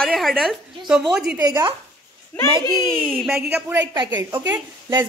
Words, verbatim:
सारे हर्डल्स, तो वो जीतेगा मैगी मैगी का पूरा एक पैकेट। Okay, let's